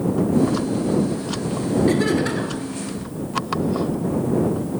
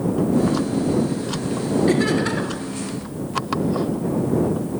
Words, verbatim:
(no speech)